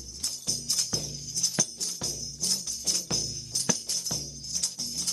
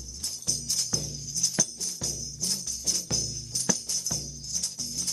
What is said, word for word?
(no speech)